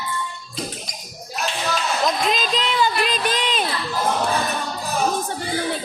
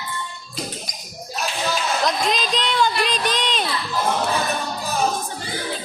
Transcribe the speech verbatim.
Wag greedy, wag greedy.